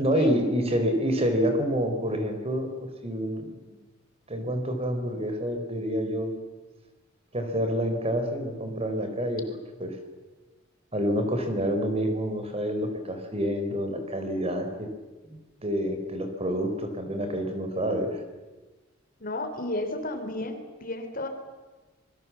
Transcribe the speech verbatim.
No, y, y sería, y sería como, por ejemplo, si un- tengo antojo de hamburguesa, diría yo que hacerla en casa y no comprar en la calle, porque pues al uno cocinar uno mismo, uno sabe lo que está haciendo, la calidad que- de, de los productos, en cambio en la calle tú no sabes. ¿no? Y eso también tienes toda